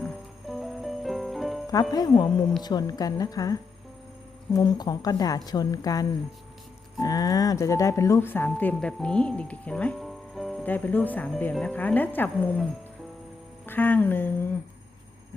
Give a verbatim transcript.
พับให้หัวมุมชนกันนะคะมุมของกระดาษชนกันอ่าจะจะได้เป็นรูปสามเหลี่ยมแบบนี้เด็กๆเห็นไหมได้เป็นรูปสามเหลี่ยมนะคะแล้วจับมุมข้างหนึ่ง